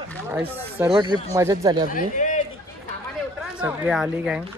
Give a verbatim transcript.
सर्व trip मजेत झाली आपली, सगळे आली गँग.